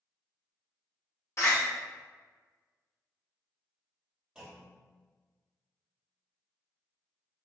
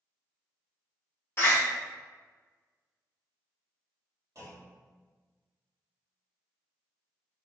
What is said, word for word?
(no speech)